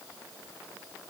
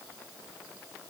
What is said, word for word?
(no speech)